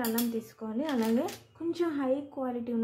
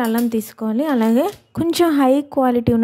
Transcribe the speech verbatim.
అల్లం తీసుకోవాలి. అలాగే కొంచెం హై క్వాలిటీ ఉన్న